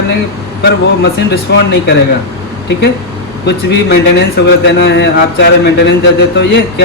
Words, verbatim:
पर वो machine respond नहीं करेगा। ठीक है, कुछ भी मेंटेनेंस वगैरह देना है, आप चाह रहे मेंटेनेंस दे दे तो ये क्या